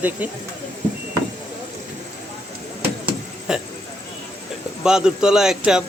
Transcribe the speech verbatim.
দেখি বাদুরতলা একটা